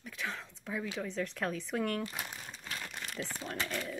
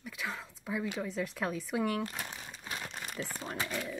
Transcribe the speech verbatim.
McDonald's Barbie toys. There's Kelly swinging. This one is